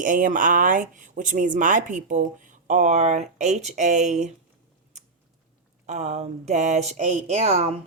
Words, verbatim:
A M I, which means my people, are H A um, dash A M,